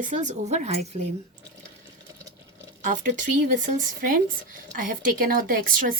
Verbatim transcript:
Whistles over high flame. After three whistles, friends, I have taken out the extra